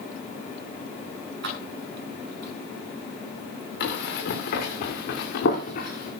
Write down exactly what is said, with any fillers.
(no speech)